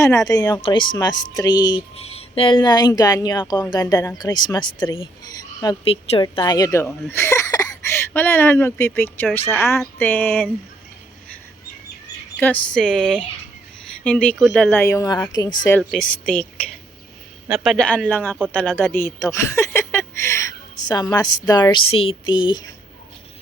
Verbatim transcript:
natin yung Christmas tree. Dahil nainganyo ako, ang ganda ng Christmas tree. Mag-picture tayo doon. Wala naman magpipicture sa atin. Kasi hindi ko dala yung aking selfie stick. Napadaan lang ako talaga dito. Sa Masdar City.